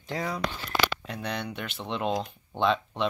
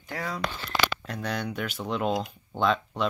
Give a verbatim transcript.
down, and then there's a little le lever